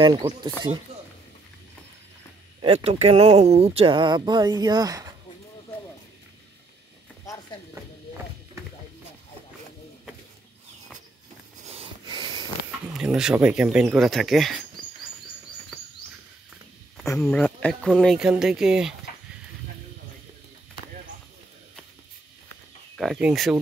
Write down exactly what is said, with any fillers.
Plan করতেছি। এত কেন উঁচা ভাইয়া? সবাই ক্যাম্পেইন করে থাকে। আমরা এখন এইখান থেকে কাকিংসে